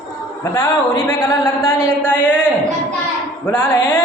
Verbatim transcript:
बताओ होली पे कलर लगता है नहीं लगता है? ये लगता है। गुलाल है।